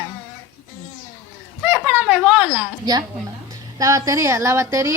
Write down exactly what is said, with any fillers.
Ay, espérame, bola. Ya, la batería, la batería.